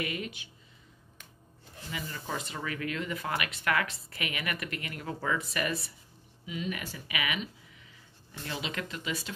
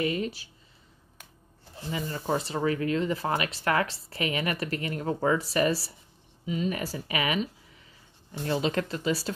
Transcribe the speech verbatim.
page. And then, of course, it'll review the phonics facts. K N at the beginning of a word says N as an N. And you'll look at the list of